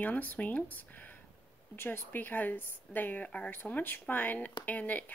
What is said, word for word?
on the swings just because they are so much fun, and it